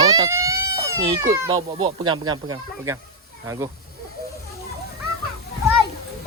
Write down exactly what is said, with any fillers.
Oh tak. Ni ikut bawa bawa bawa pegang pegang pegang pegang. Ha go.